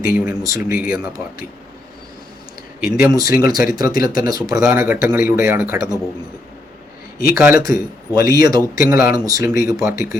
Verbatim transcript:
Indian union മുസ്ലിം league എന്ന party. India മുസ്ലിങ്ങൾ ചരിത്രത്തിലെ തന്നെ സുപ്രധാന ഘട്ടങ്ങളിലൂടെയാണ് കടന്നു പോകുന്നത്. ഈ കാലത്ത് വലിയ ദൗത്യങ്ങളാണ് മുസ്ലിം ലീഗ് പാർട്ടിക്ക്